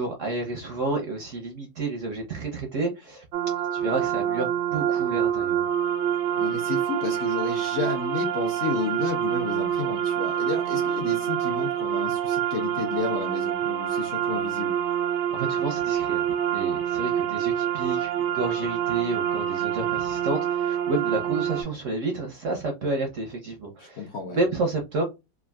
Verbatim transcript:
aérer souvent et aussi limiter les objets très traités, tu verras que ça améliore beaucoup l'air intérieur. Non, mais c'est fou parce que j'aurais jamais pensé aux meubles ou même aux imprimantes, tu vois? Et d'ailleurs, est-ce qu'il y a des signes qui montrent qu'on a un souci de qualité de l'air dans la maison ou c'est surtout invisible? En fait, souvent, c'est discret, hein, mais c'est vrai que des yeux qui piquent, une gorge irritée ou encore des odeurs persistantes ou même de la condensation sur les vitres, ça, ça peut alerter effectivement. Je comprends, ouais. Même sans symptômes,